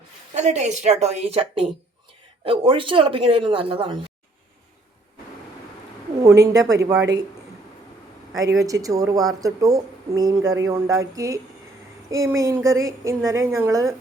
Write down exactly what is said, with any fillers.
നല്ല ടേസ്റ്റ് കേട്ടോ ഈ ചട്നി. ഒഴിച്ച് തിളപ്പിക്കുന്നതിന് നല്ലതാണ്. ഊണിൻ്റെ പരിപാടി അരി വെച്ച് ചോറ് വാർത്തിട്ടു, മീൻ കറി ഉണ്ടാക്കി. ഈ മീൻ കറി ഇന്നലെ ഞങ്ങൾ